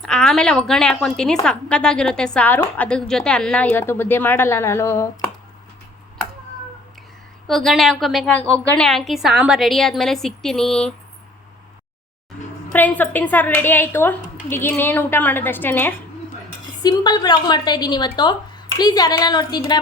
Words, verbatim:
ಆಮೇಲೆ ಒಗ್ಗರಣೆ ಹಾಕ್ಕೊತೀನಿ. ಸಕ್ಕತ್ತಾಗಿರುತ್ತೆ ಸಾರು. ಅದ್ರ ಜೊತೆ ಅನ್ನ. ಇವತ್ತು ಮುದ್ದೆ ಮಾಡಲ್ಲ ನಾನು. ಒಗ್ಗರಣೆ ಹಾಕ್ಕೊಬೇಕಾಗಿ ಒಗ್ಗರಣೆ ಹಾಕಿ ಸಾಂಬಾರು ರೆಡಿ ಆದಮೇಲೆ ಸಿಗ್ತೀನಿ ಫ್ರೆಂಡ್ಸ್. ಸೊಪ್ಪಿನ ಸಾರು ರೆಡಿ ಆಯಿತು. ಈಗ ಇನ್ನೇನು ಊಟ ಮಾಡೋದಷ್ಟೇ. ಸಿಂಪಲ್ ಬ್ಲಾಗ್ ಮಾಡ್ತಾಯಿದ್ದೀನಿ ಇವತ್ತು. ಪ್ಲೀಸ್ ಯಾರೆಲ್ಲ ನೋಡ್ತಿದ್ರೆ